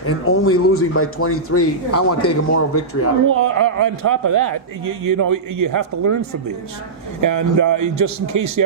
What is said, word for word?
and only losing by twenty-three, I want to take a moral victory out of it. Well, on top of that, you, you know, you have to learn from these. And uh, just in case you